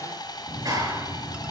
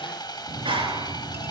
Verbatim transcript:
(no speech)